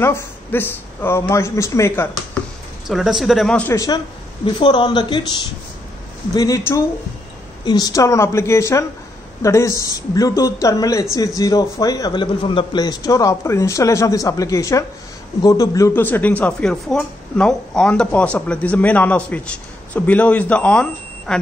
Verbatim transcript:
of this uh, mist maker. So let us see the demonstration. Before on the kits, we need to install one application, that is Bluetooth Terminal H C H zero five, available from the Play Store. After installation of this application, go to Bluetooth settings of your phone. Now on the power supply, this is the main on off switch. So below is the on